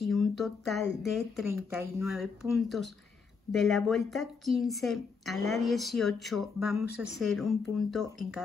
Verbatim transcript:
y un total de treinta y nueve puntos. De la vuelta quince a la dieciocho vamos a hacer un punto en cada